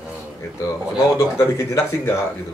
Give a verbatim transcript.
Hmm, gitu. Maksudnya untuk kita bikin tindak sih enggak gitu.